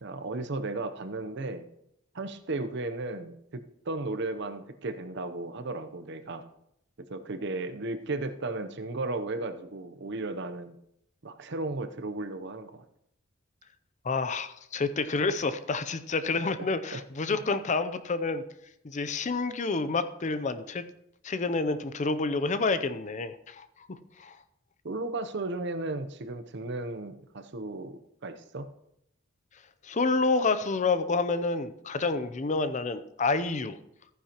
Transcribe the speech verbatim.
야, 어디서 내가 봤는데 삼십 대 이후에는 듣던 노래만 듣게 된다고 하더라고, 뇌가. 그래서 그게 늙게 됐다는 증거라고 해가지고 오히려 나는 막 새로운 걸 들어보려고 하는 것 같아. 아, 절대 그럴 수 없다. 진짜 그러면은 무조건 다음부터는 이제 신규 음악들만 최, 최근에는 좀 들어보려고 해봐야겠네. 솔로 가수 중에는 지금 듣는 가수가 있어? 솔로 가수라고 하면은 가장 유명한 나는 아이유.